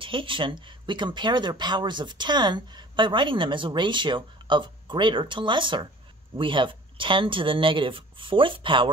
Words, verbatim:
notation, we compare their powers of ten by writing them as a ratio of greater to lesser. We have ten to the negative fourth power